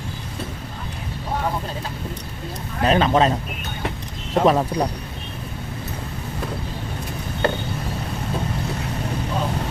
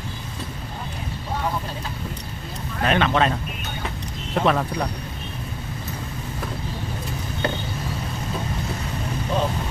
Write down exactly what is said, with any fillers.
Để nó nằm qua đây nè. Xích qua lên, xích lên.